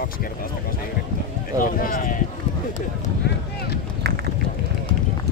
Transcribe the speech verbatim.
Kaksi kertaa sitä kasi yrittää. Toivottavasti.